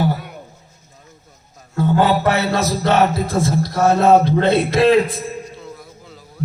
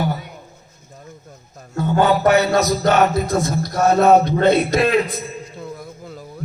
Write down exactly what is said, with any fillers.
बाप्पा यांना सुद्धा अटीचा झटका आला. धुळे इथेच